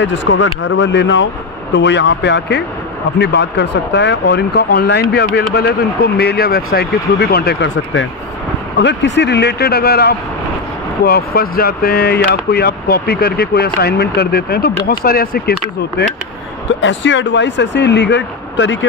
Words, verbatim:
जिसको अगर घर वर लेना हो तो वो यहाँ पे आके अपनी बात कर सकता है, और इनका ऑनलाइन भी अवेलेबल है, तो इनको मेल या वेबसाइट के थ्रू भी कांटेक्ट कर सकते हैं। अगर किसी रिलेटेड अगर आप फंस जाते हैं या कोई आप कॉपी करके कोई असाइनमेंट कर देते हैं, तो बहुत सारे ऐसे केसेस होते हैं। तो ऐसी एडवाइस, ऐसे लीगल तरीके